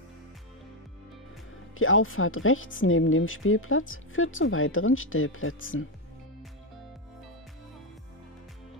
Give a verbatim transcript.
Die Auffahrt rechts neben dem Spielplatz führt zu weiteren Stellplätzen.